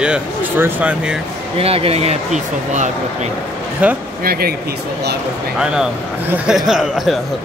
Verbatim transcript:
Yeah, it's first time here. You're not getting a peaceful vlog with me. Huh? You're not getting a peaceful vlog with me. I know. I know.